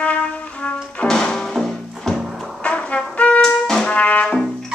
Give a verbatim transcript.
(no speech)